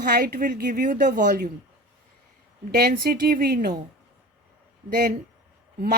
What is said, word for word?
height will give you the volume. Density we know. Then